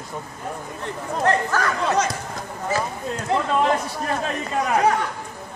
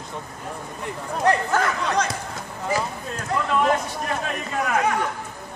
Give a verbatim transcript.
Ei, vai! Toda hora essa esquerda aí, caralho!